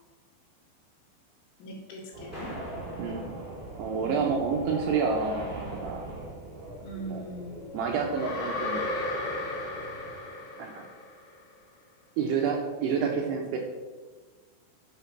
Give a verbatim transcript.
어,俺はもう本当にそれは合わないから、うん、真逆の本当になんかいるだいるだけ先生